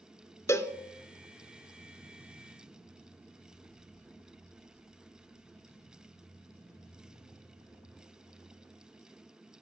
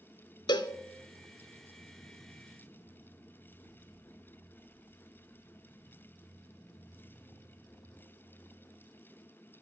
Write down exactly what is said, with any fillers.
(no speech)